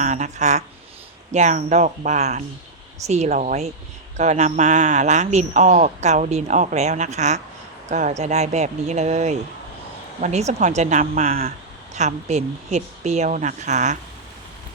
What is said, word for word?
นะคะอย่างดอกบานสี่ร้อยก็นำมาล้างดินออกเกาดินออกแล้วนะคะก็จะได้แบบนี้เลยวันนี้สมพรจะนำมาทำเป็นเห็ดเปรี้ยวนะคะ